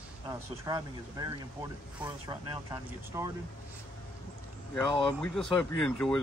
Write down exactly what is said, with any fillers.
Uh, subscribing is very important for us right now, trying to get started. Yeah, we just hope you enjoy